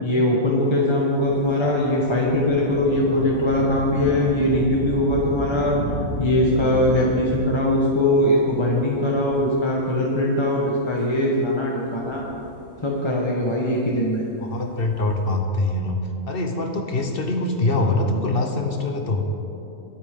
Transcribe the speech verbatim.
ये open book exam होगा तुम्हारा, ये फाइल प्रिपेयर करो, ये प्रोजेक्ट वाला काम भी है, ये रिव्यू भी होगा तुम्हारा, ये इसका लेमिनेशन कराओ, इसको इसको बाइंडिंग कराओ, इसका कलर प्रिंट आउट, इसका ये फलाना ढिमकाना सब करा देंगे भाई एक ही दिन में। बहुत प्रिंट आउट मांगते हैं ये लोग। अरे इस बार तो केस स्टडी कुछ दिया होगा ना तुमको लास्ट सेमेस्टर में तो?